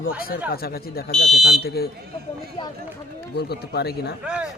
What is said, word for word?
বক্সের কাছাকাছি, দেখা যাক এখান থেকে গোল করতে পারে কিনা।